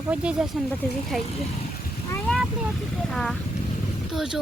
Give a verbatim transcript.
પહોંચી જશે ને બધી વિખાઈ ગઈ. હા તો જો